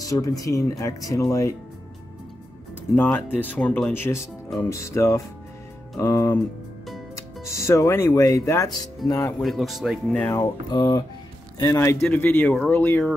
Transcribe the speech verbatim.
serpentine actinolite, not this hornblende um, stuff. Um, so anyway, that's not what it looks like now. Uh, and I did a video earlier